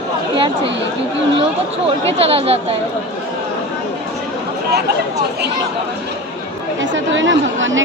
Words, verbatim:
यार चाहिए क्योंकि उन लोगों को छोड़ के चला जाता है। ऐसा थोड़ी ना भगवान ने